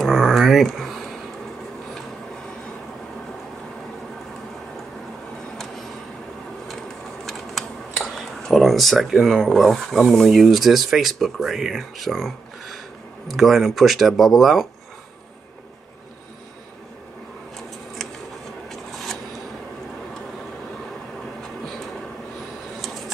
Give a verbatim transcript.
Alright. Hold on a second. Oh, well, I'm going to use this Facebook right here. So go ahead and push that bubble out.